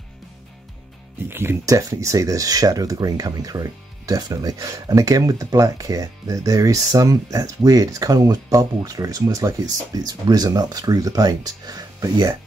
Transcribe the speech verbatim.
you, you can definitely see there's a shadow of the green coming through. Definitely. And again with the black here, there, there is some, that's weird, it's kind of almost bubbled through, it's almost like it's it's risen up through the paint. But yeah,